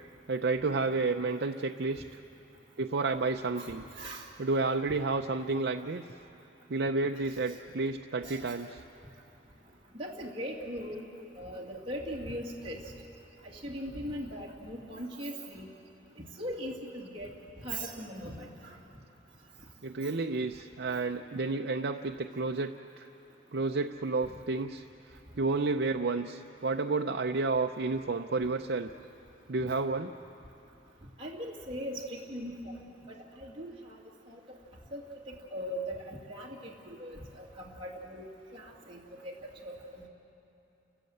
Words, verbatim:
I try to have a mental checklist before I buy something. Do I already have something like this? Will I wear this at least thirty times? That's a great rule, uh, the thirty wheels test. I should implement that more consciously. It's so easy to get caught up in the moment. It really is, and then you end up with a closet closet full of things you only wear once. What about the idea of uniform for yourself? Do you have one? I will say a strict uniform, but I do have a sort of aesthetic uh, that I gravitate towards, a comfortable, classic with a touch of